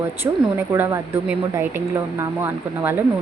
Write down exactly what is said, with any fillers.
వచ్చు. నూనె కూడా వద్దు మేము డైటింగ్లో ఉన్నాము అనుకున్న వాళ్ళు నూనె